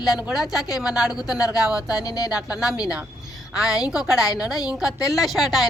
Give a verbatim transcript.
వీళ్ళని కూడా చక్క ఏమన్నా అడుగుతున్నారు కావచ్చు అని నేను అట్లా నమ్మిన. ఇంకొకడు ఆయన ఇంకా తెల్ల షర్ట్ ఆయన